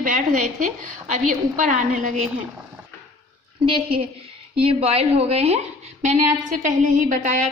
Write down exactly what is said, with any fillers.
बैठ गए थे, अब ये ऊपर आने लगे हैं। देखिए ये बॉयल हो गए हैं। मैंने आपसे पहले ही बताया